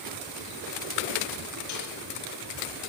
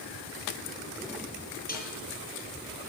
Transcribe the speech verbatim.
(no speech)